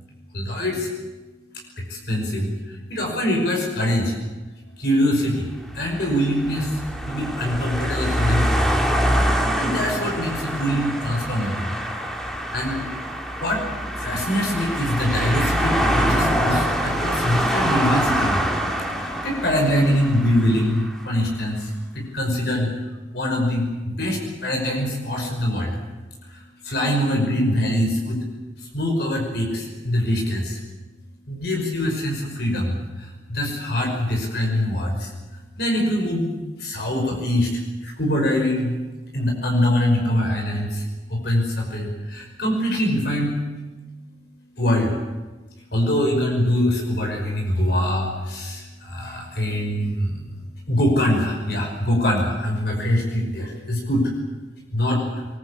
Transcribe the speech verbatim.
Although it's expensive, it often requires courage, curiosity, and a willingness to be uncomfortable for the journey. And that's what makes it really transformative. And what fascinates me is the diversity of this sports across different levels. Take paragliding in Birwelling, for instance, it considered one of the best paragliding spots in the world, flying over green valleys with snow-covered peaks in the distance gives you a sense of freedom that's hard to describe in words. Then if you move south or east, scuba diving in the Andaman and Nicobar Islands opens up a completely different world. Although you can do scuba diving in Goa, uh, in Gokarna, yeah, Gokarna, and my friends did there. It's good, not